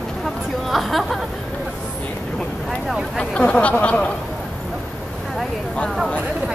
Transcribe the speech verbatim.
看不清啊。拍一下，我拍给你。拍给你。